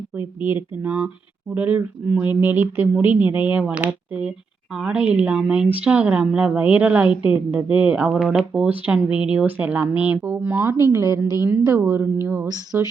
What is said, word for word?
இப்போ எப்படி இருக்குன்னா உடல் மெலித்து முடி நிறைய வளர்த்து ஆடை இல்லாமல் இன்ஸ்டாகிராமில் வைரல் ஆகிட்டு இருந்தது அவரோட போஸ்ட் அண்ட் வீடியோஸ் எல்லாமே. இப்போ மார்னிங்ல இருந்து இந்த ஒரு நியூஸ்